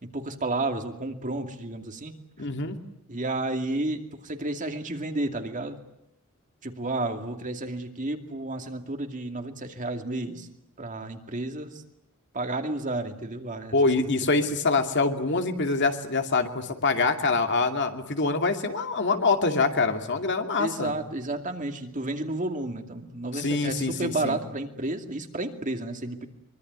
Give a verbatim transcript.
em poucas palavras, ou com um prompt, digamos assim. Uhum. E aí tu consegue criar esse agente e vender, tá ligado? Tipo, ah, eu vou criar esse agente aqui por uma assinatura de noventa e sete reais mês para empresas pagarem e usarem, entendeu? Ah, Pô, isso aí, se, sei lá, se algumas empresas já, já sabem começar a pagar, cara, a, no fim do ano vai ser uma, uma nota já, cara, vai ser uma grana massa. Exato, exatamente. E tu vende no volume, né? Então, noventa e sete reais é super sim, barato para empresa, isso para empresa, né? C N P